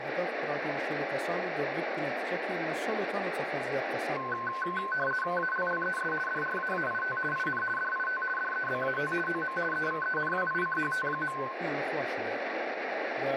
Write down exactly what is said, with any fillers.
هدف راټول شویو کسانو د برید په نتیجه کې له سلو تنو څخه زیات کسان وژل شوي او شاوخوا اوه سوه شپېته تنه ټپیان شوي دي. د غزې د روغتیا وزارت په وینا برید د اسرائیلي ځواکونو لخوا شوی.